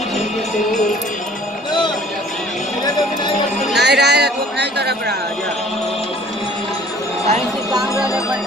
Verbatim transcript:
Naik naik tu naik tak ada berada. Kain si bangga lepas